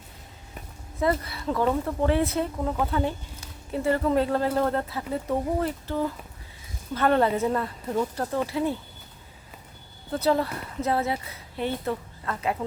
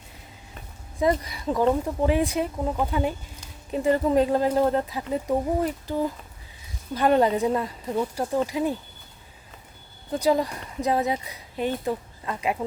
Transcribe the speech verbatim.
যাক, গরম তো পড়েইছে, কোনো কথা নেই, কিন্তু এরকম মেঘলা মেঘলা ওয়েদার থাকলে তবুও একটু ভালো লাগে যে না রোদটা তো ওঠেনি। তো চলো যাওয়া যাক। এই তো এখন